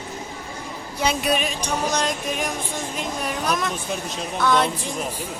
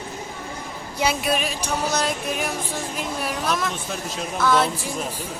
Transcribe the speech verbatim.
Yani görü tam olarak görüyor musunuz bilmiyorum ama atmosfer dışarıdan bağımsız değil mi?